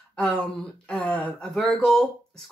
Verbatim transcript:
um, uh, a Virgo,